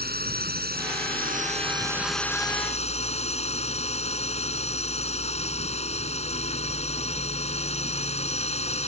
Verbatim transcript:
(no speech)